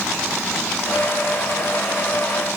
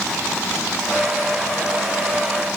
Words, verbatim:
(no speech)